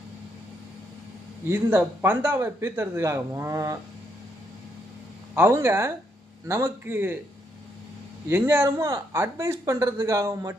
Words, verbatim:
இந்த பந்தாவை பீத்துறதுக்காகவும் அவங்க நமக்கு எந்நேரமும் அட்வைஸ் பண்ணுறதுக்காகவும் மட்டும்